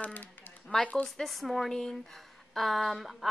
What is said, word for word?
Um, Michael's this morning. Um,